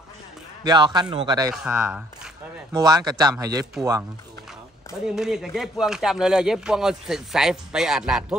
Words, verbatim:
เดี๋ยวเอาขั้นหนูก็ได้ค่ะเมื่อวานก็จำให้ยายปวงมื่อนี้มื่อนี้กับยายปวงจำเลยเลยยายปวงเอาสายไปอาดหลาดโทร